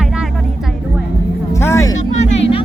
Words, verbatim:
ได้ก็ดีใจด้วยใช่